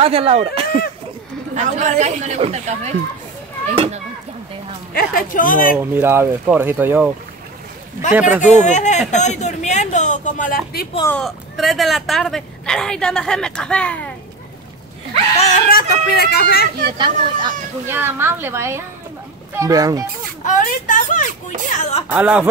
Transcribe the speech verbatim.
Gracias, Laura. A Laura casi no le gusta el café. Este chove. No, mira, a ver, pobrecito yo. Siempre sufro. Estoy durmiendo como a las tipo tres de la tarde. Necesitan hacerme café. Cada rato pide café. Y de tan cuñada amable, vaya. Vean. Ahorita voy, cuñado. A la